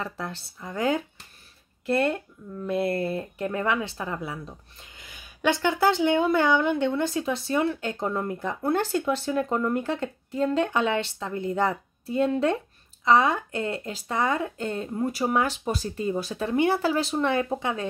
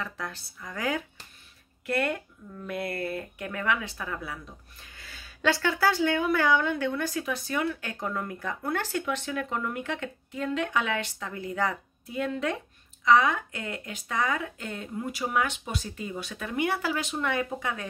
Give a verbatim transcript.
cartas, a ver qué me, qué me van a estar hablando. Las cartas, Leo, me hablan de una situación económica, una situación económica que tiende a la estabilidad, tiende a eh, estar eh, mucho más positivo. Se termina tal vez una época de